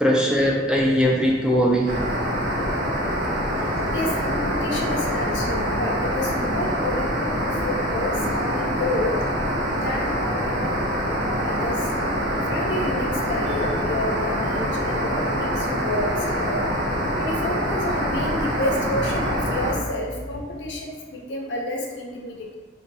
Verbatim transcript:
Pressure I every go away. Yes, competition is natural, but because people work focus on growth than on others, definitely limits career, knowledge, and confidence towards it. When you focus on being the best version of yourself, competitions become a less intimidating.